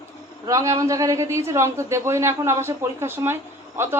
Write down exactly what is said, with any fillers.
রং এমন জায়গায় রেখে দিয়েছি, রং তো দেবই না এখন, আবার সে পরীক্ষার সময় অত